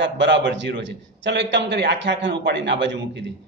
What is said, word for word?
બરાબર જીરો છે. ચલો એક કામ કરીએ, આખે આખાને ઉપાડીને આ બાજુ મૂકી દઈએ.